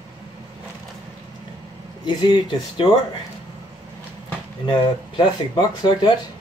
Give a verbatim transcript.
Easy to store in a plastic box like that.